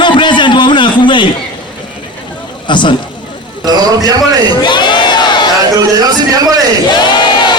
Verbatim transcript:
President wa unafunga hiyo. Asante. Ndio biangole. Ndio yosi biangole.